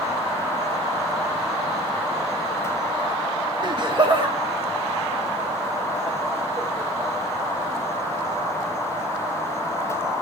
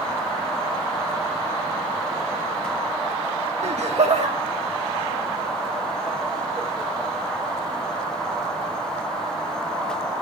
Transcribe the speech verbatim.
(no speech)